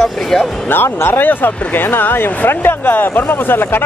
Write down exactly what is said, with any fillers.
நான் நிறைய சாப்பிட்டுருக்கேன். ஏன்னா என் ஃப்ரெண்டு அங்கே பர்மா பசாரில் கடை